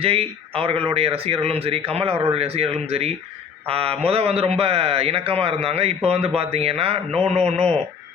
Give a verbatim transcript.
விஜய் அவர்களுடைய ரசிகர்களும் சரி, கமல் அவர்களுடைய ரசிகர்களும் சரி, முதல் வந்து ரொம்ப இணக்கமாக இருந்தாங்க. இப்போ வந்து பார்த்திங்கன்னா நோ நோ நோ